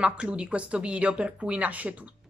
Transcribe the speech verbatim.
ma clou di questo video, per cui nasce tutto.